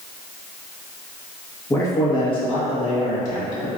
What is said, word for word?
Wherefore let us not delay our attendance,